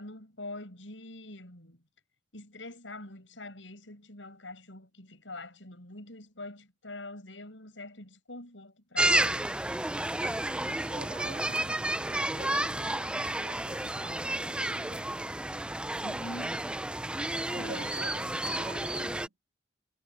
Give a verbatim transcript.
não pode estressar muito, sabe? E aí, se eu tiver um cachorro que fica latindo muito, isso pode trazer um certo desconforto para ela.